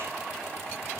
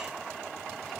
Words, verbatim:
(no speech)